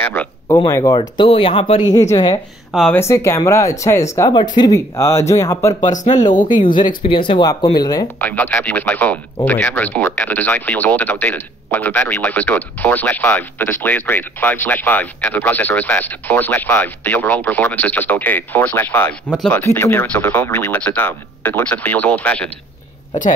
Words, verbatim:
Camera. Oh my God. तो यहाँ पर ये जो है आ, वैसे कैमरा अच्छा है इसका, बट फिर भी आ, जो यहाँ पर पर्सनल लोगों के यूजर एक्सपीरियंस है वो आपको मिल रहे हैं। I'm not happy with my phone. Oh the my camera is poor and the design feels old and outdated. While the battery life is good. four slash five. The display is great. five slash five. And the processor is fast. four slash five. The overall performance is just okay. four slash five. मतलब but the appearance of the phone really lets it down. It looks and feels old fashioned. अच्छा